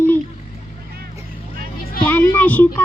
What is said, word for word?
त्यांना शिका